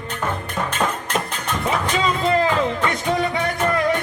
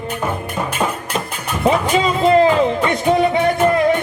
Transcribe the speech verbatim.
बच्चों को स्कूल भेजो।